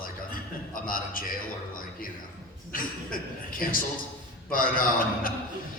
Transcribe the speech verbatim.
like I'm, I'm out of jail or like, you know, canceled. But um,